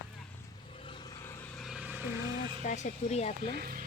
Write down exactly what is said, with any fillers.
मस्त अशा तुरी आपलं